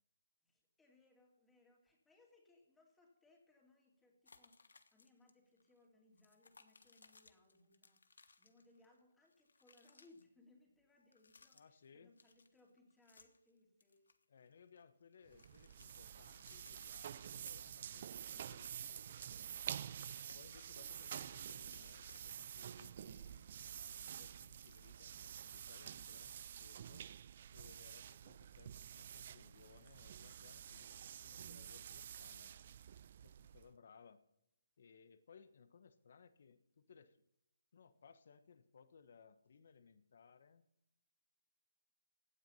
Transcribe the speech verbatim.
È vero, vero. Ma io sai che non so te, però noi, cioè, tipo, a mia madre piaceva organizzarle e metterle negli album. Abbiamo degli album, anche Polaroid le metteva dentro Ah per non sì? farle stropicciare, sì, sì. Eh, noi abbiamo quelle, quelle importanti, poi invece dopo per brava. E poi una cosa strana è che tutte le... No, qua c'è anche le foto della prima elementare